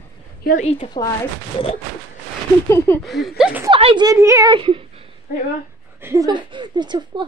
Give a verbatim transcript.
He'll eat the fly. There's flies in here! Wait, what? There's a fly.